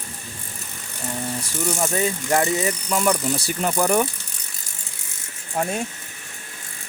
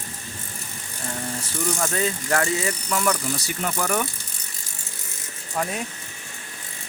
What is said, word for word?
सुरुमा चाहिँ गाडी एक नम्बर धुन सिक्न पर्यो अनि